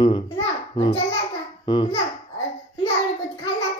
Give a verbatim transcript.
ना चला था ना ना कुछ खा